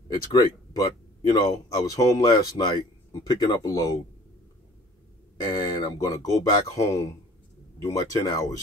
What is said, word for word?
It's great. But, you know, I was home last night. I'm picking up a load. And I'm going to go back home, do my ten hours.